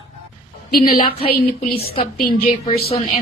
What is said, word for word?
Tinalakay ni Police Captain Jefferson M.